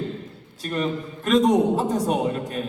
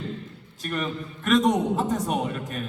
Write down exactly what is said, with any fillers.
지금 그래도 앞에서 이렇게